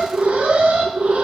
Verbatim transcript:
(no speech)